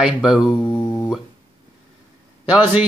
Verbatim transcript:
Rainbow. Ja, also